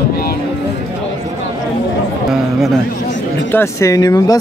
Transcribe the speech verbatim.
Mana bitta sevimliyimdan